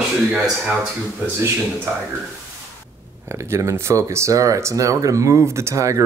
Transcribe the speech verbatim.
I'll show you guys how to position the Tiger. How to get him in focus. All right, so now we're gonna move the Tiger